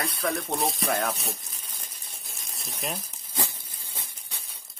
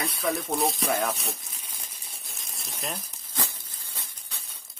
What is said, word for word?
पहले follow up का है आपको, ठीक है।